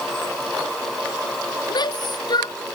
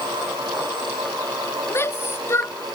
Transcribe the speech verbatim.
Let's stop